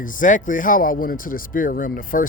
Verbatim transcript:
Exactly how I went into the spirit realm the first